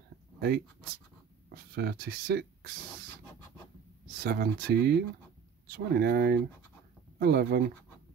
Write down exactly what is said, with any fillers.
eight, thirty-six, seventeen, twenty-nine, eleven,